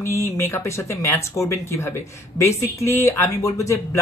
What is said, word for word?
আপনি মেকআপের সাথে ম্যাচ করবেন কিভাবে। বেসিকলি আমি বলবো যে